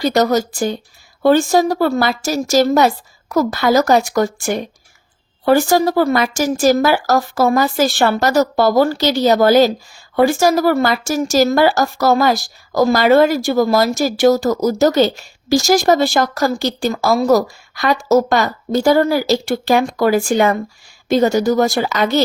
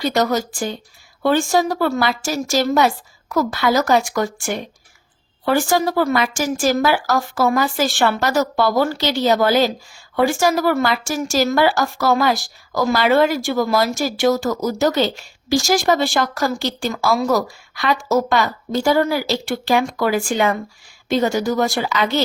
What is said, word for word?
উপকৃত হচ্ছে। Harishchandrapur merchant chambers খুব ভালো কাজ করছে। হরিশ্চন্দ্রপুর মার্চেন্ট চেম্বার অফ কমার্সের সম্পাদক পবন কেডিয়া বলেন, Harishchandrapur merchant chamber of commerce ও মারোয়ারি যুব মঞ্চের যৌথ উদ্যোগে বিশেষভাবে সক্ষম কৃত্রিম অঙ্গ, হাত ও পা বিতরণের একটু ক্যাম্প করেছিলাম। বিগত দু বছর আগে